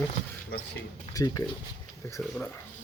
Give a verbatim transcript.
ਬਸ ਠੀਕ ਹੈ ਜੀ, ਦੇਖ ਸਕਦੇ ਭਰਾ।